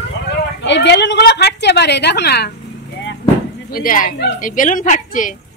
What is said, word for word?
এই বেলুন গুলো ফাটছে এবারে, দেখো না, দেখ এই বেলুন ফাটছে।